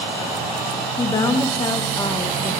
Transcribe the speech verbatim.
He bound the child's eyes with